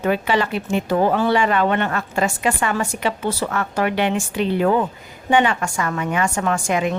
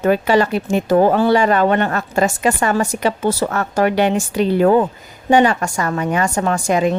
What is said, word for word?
Kalakip nito ang larawan ng aktres kasama si Kapuso actor Dennis Trillo na nakasama niya sa mga seryeng